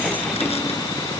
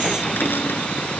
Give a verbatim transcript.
(no speech)